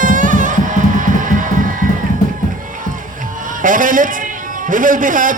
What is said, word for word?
Okay, let's, we will be having